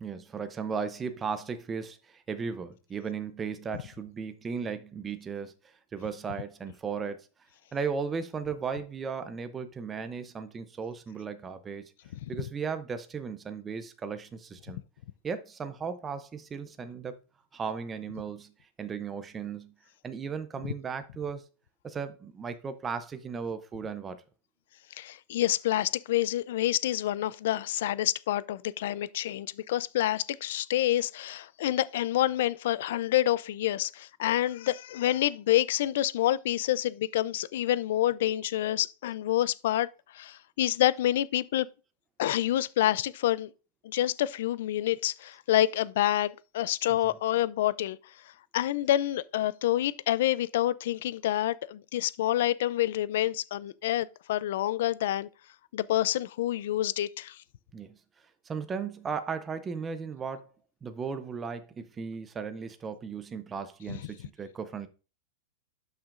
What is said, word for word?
Yes, for example, I see plastic waste everywhere, even in places that should be clean like beaches, riversides, and forests. And I always wonder why we are unable to manage something so simple like garbage, because we have dustbins and waste collection system. Yet somehow plastic still end up harming animals, entering oceans, and even coming back to us as a microplastic in our food and water. Yes, plastic waste, waste is one of the saddest part of the climate change because plastic stays in the environment for hundred of years, and the- when it breaks into small pieces, it becomes even more dangerous. And worst part is that many people use plastic for just a few minutes, like a bag, a straw, or a bottle, and then uh, throw it away without thinking that the small item will remain on earth for longer than the person who used it. Yes. Sometimes I, I try to imagine what the world would like if we suddenly stop using plastic and switch to eco-friendly.